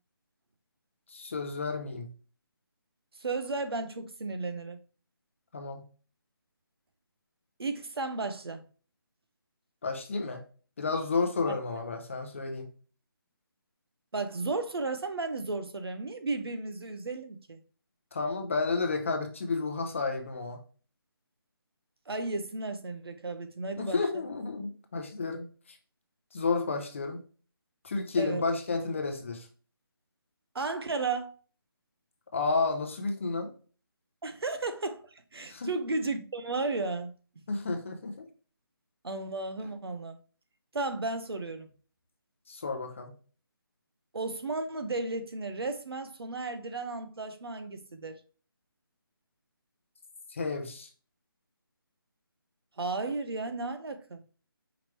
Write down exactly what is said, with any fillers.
Söz vermeyeyim. Söz ver, ben çok sinirlenirim. Tamam. İlk sen başla. Başlayayım mı? Biraz zor sorarım ama ben sana söyleyeyim. Bak, zor sorarsan ben de zor sorarım. Niye birbirimizi üzelim ki? Tamam, ben de rekabetçi bir ruha sahibim ama. Ay yesinler senin rekabetini. Hadi başla. Başlıyorum. Zor başlıyorum. Türkiye'nin Evet. başkenti neresidir? Ankara. Aa, nasıl bildin lan? Çok gıcıktım var ya. Allah'ım Allah. Tamam, ben soruyorum. Sor bakalım. Osmanlı Devleti'ni resmen sona erdiren antlaşma hangisidir? Sevr. Hayır ya, ne alaka?